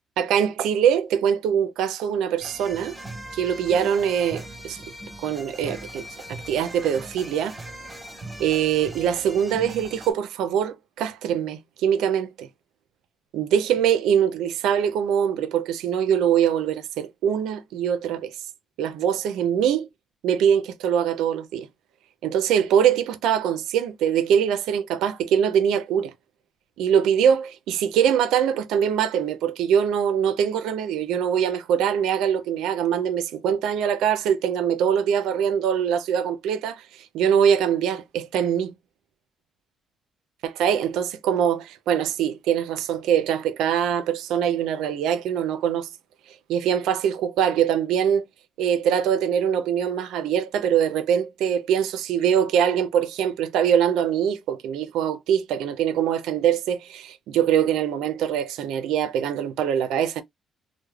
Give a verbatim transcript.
Acá en Chile te cuento un caso de una persona que lo pillaron eh, es- con eh, actividades de pedofilia eh, y la segunda vez él dijo, por favor, cástrenme químicamente, déjenme inutilizable como hombre porque si no yo lo voy a volver a hacer una y otra vez. Las voces en mí me piden que esto lo haga todos los días. Entonces el pobre tipo estaba consciente de que él iba a ser incapaz, de que él no tenía cura y lo pidió. Y si quieren matarme, pues también mátenme, porque yo no, no tengo remedio, yo no voy a mejorar, me hagan lo que me hagan, mándenme cincuenta años a la cárcel, ténganme todos los días barriendo la ciudad completa, yo no voy a cambiar, está en mí. ¿Cachai? Entonces como, bueno, sí, tienes razón que detrás de cada persona hay una realidad que uno no conoce. Y es bien fácil juzgar. Yo también eh, trato de tener una opinión más abierta, pero de repente pienso si veo que alguien, por ejemplo, está violando a mi hijo, que mi hijo es autista, que no tiene cómo defenderse, yo creo que en el momento reaccionaría pegándole un palo en la cabeza.